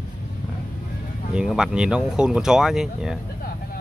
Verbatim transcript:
Nhìn cái mặt nhìn nó cũng khôn con chó chứ. Yeah.